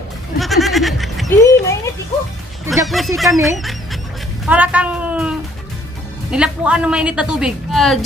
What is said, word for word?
Ih, mainit ko. Jacuzzi kami. Para kang nilapuan ng mainit na tubig. Uh,